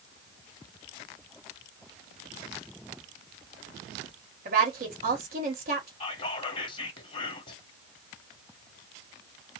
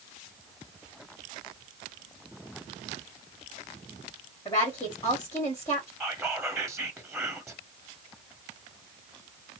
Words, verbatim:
Eradicates all skin and scab. I gotta seek food.